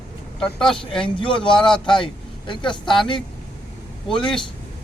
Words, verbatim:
તટસ્થ એનજીઓ દ્વારા થાય. કેમ કે સ્થાનિક પોલીસ